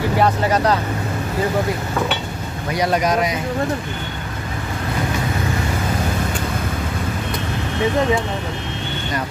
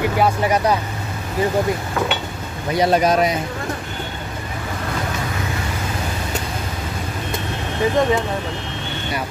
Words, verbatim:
प्यास लगा था देखो भी भैया लगा रहे हैं। कैसे भैया